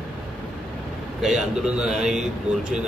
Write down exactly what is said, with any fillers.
काही आंदोलन आहेत, मोर्चे